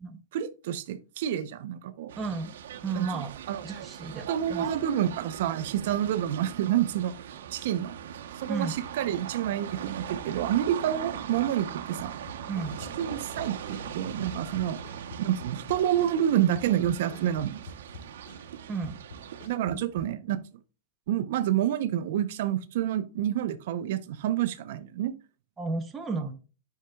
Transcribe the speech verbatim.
プリッとして綺麗じゃん、なんかこう。うん。うん、まあ、あの、ジューシーで。太ももの部分からさ、膝の部分まで、なんつうの、チキンの。そこがしっかり一枚肉になってるけど、アメリカのもも肉ってさ、うん、チキンサイって言って、なんかその、なんつうの、太ももの部分だけの寄せ集めなの。うん。だからちょっとね、なんつうの、まずもも肉の大きさも普通の日本で買うやつの半分しかないんだよね。ああ、そうなの。